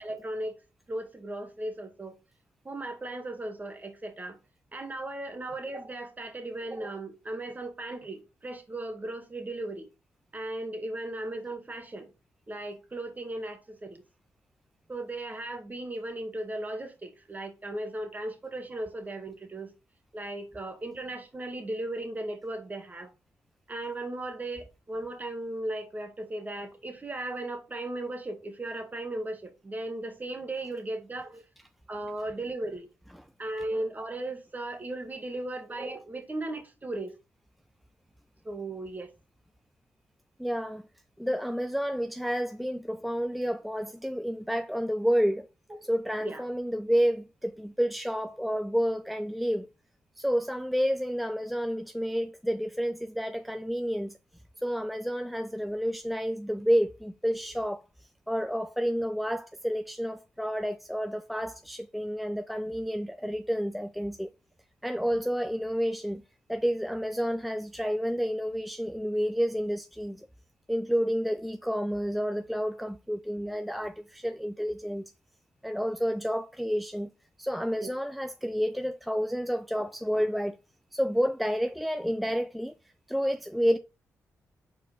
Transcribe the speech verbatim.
electronics, clothes, groceries also, home appliances also, et cetera. And now, nowadays they have started even um, Amazon Pantry, fresh gro- grocery delivery, and even Amazon Fashion, like clothing and accessories. So they have been even into the logistics, like Amazon transportation also they have introduced, like uh, internationally delivering the network they have. And one more they one more time, like we have to say that if you have an, a Prime membership, if you are a Prime membership, then the same day you'll get the uh, delivery, and or else uh, you'll be delivered by within the next two days. So yes, Yeah, the Amazon, which has been profoundly a positive impact on the world, so yeah, transforming the way the people shop or work and live. So, some ways in the Amazon which makes the difference is that a convenience. So, Amazon has revolutionized the way people shop or offering a vast selection of products or the fast shipping and the convenient returns, I can say, and also a innovation, that is Amazon has driven the innovation in various industries including the e-commerce or the cloud computing and the artificial intelligence and also job creation. So yes, Amazon has created thousands of jobs worldwide, so both directly and indirectly through its very